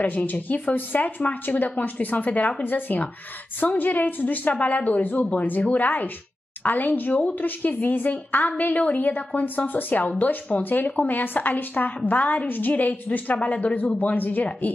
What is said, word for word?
pra gente aqui foi o sétimo artigo da Constituição Federal, que diz assim, ó, são direitos dos trabalhadores urbanos e rurais, além de outros que visem a melhoria da condição social. Dois pontos. Aí ele começa a listar vários direitos dos trabalhadores urbanos e